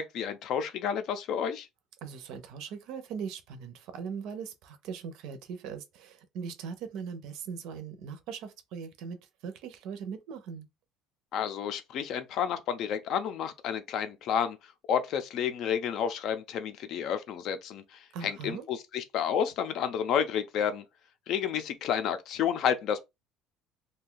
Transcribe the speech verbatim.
wie ein Tauschregal etwas für euch? Also so ein Tauschregal finde ich spannend, vor allem weil es praktisch und kreativ ist. Wie startet man am besten so ein Nachbarschaftsprojekt, damit wirklich Leute mitmachen? Also sprich ein paar Nachbarn direkt an und macht einen kleinen Plan. Ort festlegen, Regeln aufschreiben, Termin für die Eröffnung setzen. Hängt Aha. Infos sichtbar aus, damit andere neugierig werden. Regelmäßig kleine Aktionen halten das